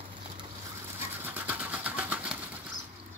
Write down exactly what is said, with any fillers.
(no speech)